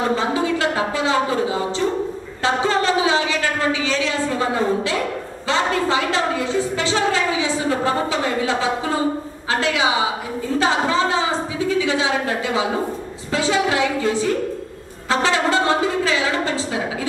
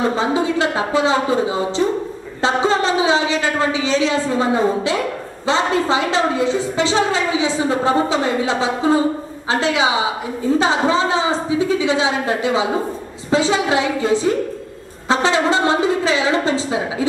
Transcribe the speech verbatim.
మందు ఇట్లా తక్కువ తాగుతారు కావచ్చు, తక్కువ మందు తాగేటటువంటి ఏరియాస్ ఏమన్నా ఉంటే వాటిని ఫైండ్ అవుట్ చేసి స్పెషల్ డ్రైవ్లు చేస్తుండ్రు ప్రభుత్వమే. వీళ్ళ బతుకులు అంటే ఇంత అధ్వాన స్థితికి దిగజారంటే వాళ్ళు స్పెషల్ డ్రైవ్ చేసి అక్కడ కూడా మందు విక్రయాలను పెంచుతారట.